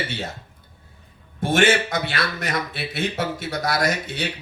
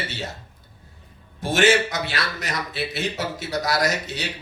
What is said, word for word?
दिया। पूरे अभियान में हम एक ही पंक्ति बता रहे हैं कि एक